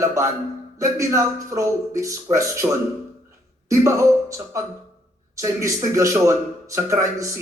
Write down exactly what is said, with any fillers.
laban, let me now throw this question. Di ba ho, sa pag sa investigasyon, sa crime scene,